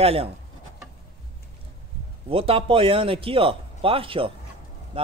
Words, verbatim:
Galhão. Vou estar tá apoiando aqui, ó, parte, ó,